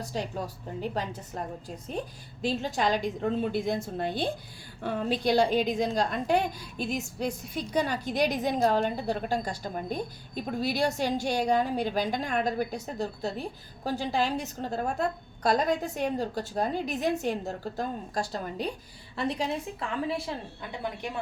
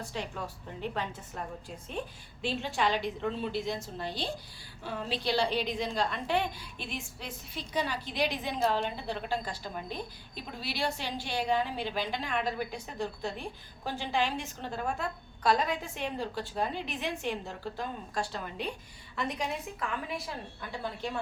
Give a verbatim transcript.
టైప్లో వస్తుంది, బంచెస్ లాగా వచ్చేసి. దీంట్లో చాలా డిజై రెండు మూడు డిజైన్స్ ఉన్నాయి. మీకు ఎలా ఏ డిజైన్గా అంటే ఇది స్పెసిఫిక్గా నాకు ఇదే డిజైన్ కావాలంటే దొరకటం కష్టం అండి. ఇప్పుడు వీడియో సెండ్ చేయగానే మీరు వెంటనే ఆర్డర్ పెట్టేస్తే దొరుకుతుంది. కొంచెం టైం తీసుకున్న తర్వాత కలర్ అయితే సేమ్ దొరకచ్చు కానీ డిజైన్ సేమ్ దొరకటం కష్టం అండి. అందుకనేసి కాంబినేషన్ అంటే మనకేం